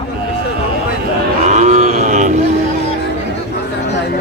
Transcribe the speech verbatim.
(no speech)